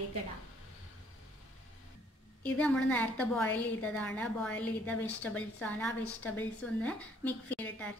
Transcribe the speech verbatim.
ഇടാം. ഇത് നമ്മൾ നേരത്തെ ബോയിൽ ചെയ്തതാണ്. ബോയിൽ ചെയ്ത വെജിറ്റബിൾസ് ആണ്. ആ വെജിറ്റബിൾസ് ഒന്ന് മിക്സിയിലിട്ട്